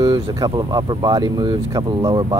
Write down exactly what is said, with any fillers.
moves, a couple of upper body moves, a couple of lower body